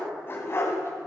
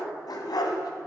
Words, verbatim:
(no speech)